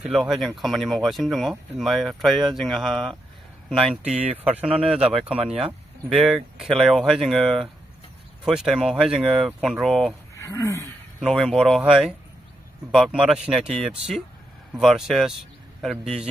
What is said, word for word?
फिल्डआवहाय जों खामानि मावगासिनो दङ फ्राय जोंहा नाइन्टी पारसेन्टआनो जाबाय खामानिया बे खेलायावहाय जोङो फार्स्ट टाइमावहाय जोङो फन्द्र नभेम्बरावहाय बागमारा सिनायथि एफसि भार्सेस